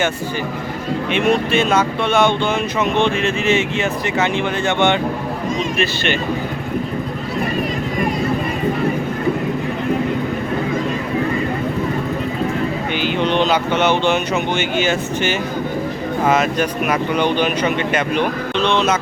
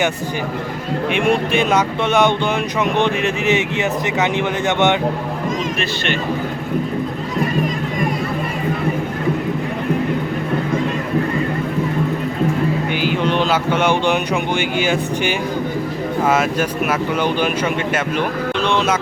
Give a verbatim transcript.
আসছে এই মুহূর্তে নাকতলা উদয়ন সংঘ ধীরে ধীরে এগিয়ে আসছে কার্নিভালে যাবার উদ্দেশ্যে। এই হলো নাকতলা উদয়ন সংঘ এগিয়ে আসছে আর জাস্ট নাকতলা উদয়ন সংঘের ট্যাবলো হলো।